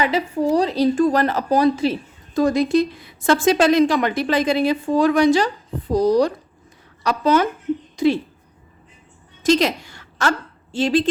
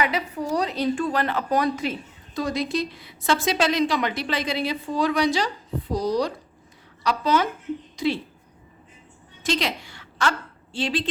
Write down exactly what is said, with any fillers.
है four into one upon three. तो देखिए सबसे पहले इनका मल्टीप्लाई करेंगे, फोर वन जा फोर अपॉन थ्री, ठीक है। अब ये भी